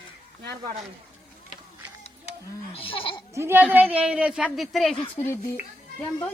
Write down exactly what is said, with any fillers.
తినేది లేదు ఏమి లేదు పెద్ద ఇద్దరు వేపించుకునేది